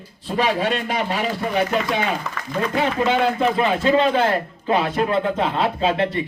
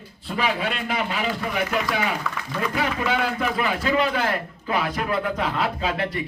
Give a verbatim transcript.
सुधा घारेंना महाराष्ट्र राज्याच्या मोठ्या पुढाऱ्यांचा जो आशीर्वाद आहे तो आशीर्वादाचा हात काढण्याची